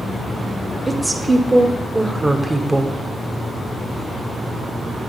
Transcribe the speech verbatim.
Its people or her people.